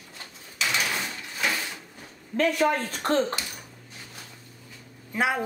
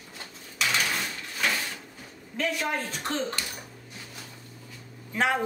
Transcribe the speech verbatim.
Make sure it's cooked. Now